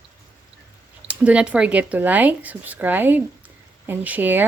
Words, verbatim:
Do not forget to like, subscribe, and share.